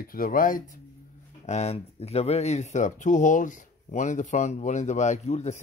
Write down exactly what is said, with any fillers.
to the right, and it's a very easy setup. Two holes, one in the front, one in the back. Use the